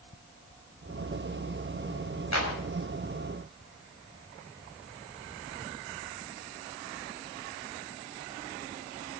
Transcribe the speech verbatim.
(no speech)